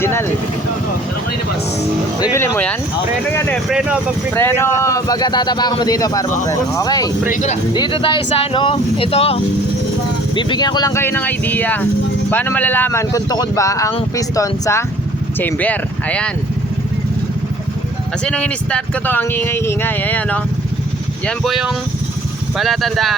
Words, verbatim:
Original. Bibili mo yan? Preno yan eh, preno. Preno, baga tatapakan mo dito para mag-preno. Okay, dito tayo sa ano, ito. Bibigyan ko lang kayo ng idea. Paano malalaman kung tukod ba ang piston sa chamber. Ayan. Kasi nung in-start ko to, ang ingay-ingay. Ayan o. Yan po yung palatandaan.